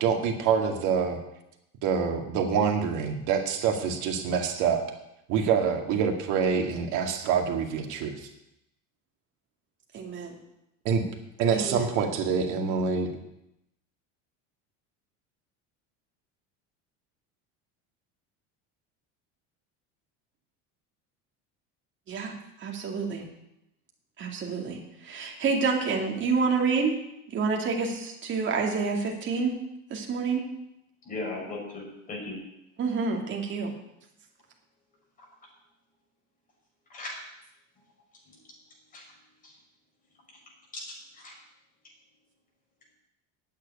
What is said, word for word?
Don't be part of the the the wandering. That stuff is just messed up. We gotta we gotta pray and ask God to reveal truth. Amen. And and at some point today, Emily, yeah, absolutely. Absolutely. Hey, Duncan, you want to read? You want to take us to Isaiah fifteen this morning? Yeah, I'd love to. Thank you. Mm-hmm. Thank you.